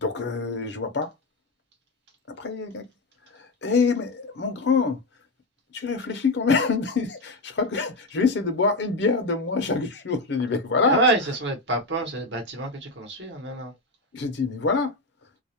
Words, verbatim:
Donc, euh, je vois pas. Après, il y a quelqu'un. Eh, mais mon grand, tu réfléchis quand même. Je crois que je vais essayer de boire une bière de moi chaque jour. Je dis, mais voilà. Ah ouais, ce sont les papas, c'est le bâtiment que tu construis en un an. Je dis, mais voilà.